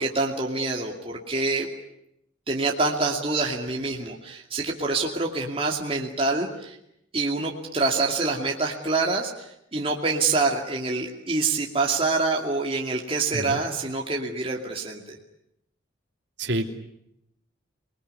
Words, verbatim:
qué tanto miedo? ¿Por qué tenía tantas dudas en mí mismo? Así que por eso creo que es más mental y uno trazarse las metas claras y no pensar en el y si pasara o y en el qué Ujú. será, sino que vivir el presente. Sí.